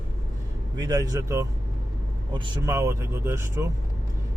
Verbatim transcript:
Widać, że to otrzymało tego deszczu.